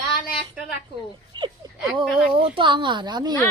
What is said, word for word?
আর একটা রাখো ও ও তো আমার আমি